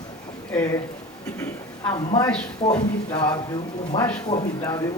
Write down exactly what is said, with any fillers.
é, a mais formidável, o mais formidável